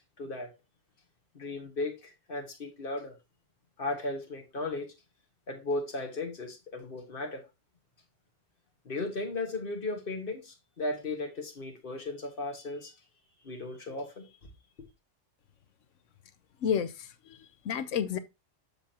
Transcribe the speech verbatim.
to that. Dream big and speak louder. Art helps me acknowledge that both sides exist and both matter. Do you think that's the beauty of paintings? That they let us meet versions of ourselves we don't show often? Yes, that's exactly.